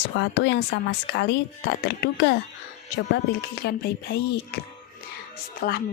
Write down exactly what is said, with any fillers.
Sesuatu yang sama sekali tak terduga. Coba pikirkan baik-baik. Setelah